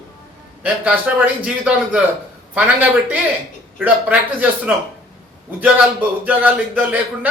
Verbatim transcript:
మేము కష్టపడి జీవితాలు ఫనంగా పెట్టి ఇక్కడ ప్రాక్టీస్ చేస్తున్నాం. ఉద్యోగాలు ఉద్యోగాలు ఇద్దరు లేకుండా